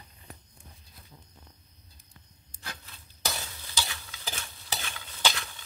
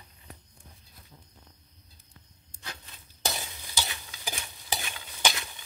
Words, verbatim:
(no speech)